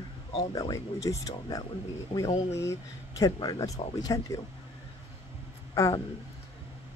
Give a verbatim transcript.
all knowing. We just don't know, and we, we only can learn. That's all we can do. Um,